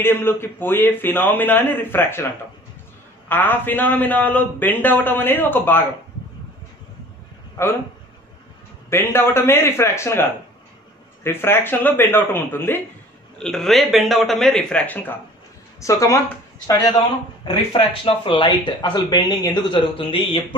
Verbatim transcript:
మీడియంలోకి పోయే ఫినామినాని రిఫ్రాక్షన్ అంటాం. ఆ ఫినామినాలో బెండ్ అవటం అనేది ఒక భాగం. అవును, బెండ్ అవటమే రిఫ్రాక్షన్ కాదు. రిఫ్రాక్షన్లో బెండ్ అవటం ఉంటుంది, రే బెండ్ అవటమే రిఫ్రాక్షన్ కాదు. సో కమాన్ స్టార్ట్ చేద్దాం. రిఫ్రాక్షన్ ఆఫ్ లైట్, అసలు బెండింగ్ ఎందుకు జరుగుతుంది, ఎప్పుడు